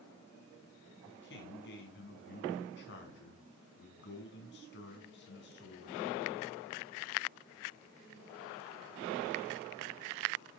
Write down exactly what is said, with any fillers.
The king gave him a beautiful charger with golden stirrups and a sword.